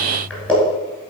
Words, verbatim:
(no speech)